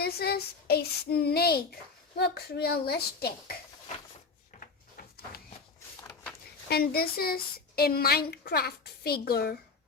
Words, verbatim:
This is a snake. Looks realistic. And this is a Minecraft figure.